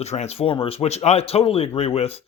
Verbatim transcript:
the Transformers, which I totally agree with.